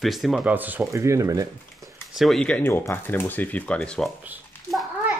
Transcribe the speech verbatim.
Felicity might be able to swap with you in a minute. See what you get in your pack and then we'll see if you've got any swaps. But I,